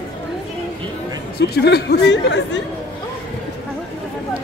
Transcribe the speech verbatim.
Si tu veux, oui, vas-y.